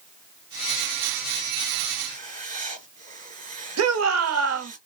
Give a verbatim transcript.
Who are?